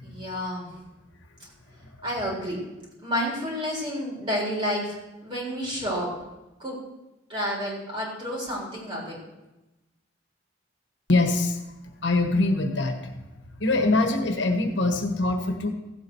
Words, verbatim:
Yeah, I agree. Mindfulness in daily life, when we shop, cook, travel, or throw something away. Yes, I agree with that. You know, imagine if every person thought for two